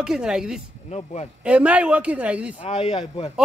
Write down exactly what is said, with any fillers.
Walking like this? No, boy. Am I walking like this? Ah, yeah, boy.